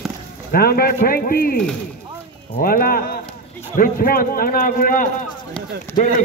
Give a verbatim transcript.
Number twenty. Wala. Richmond ang nagawa.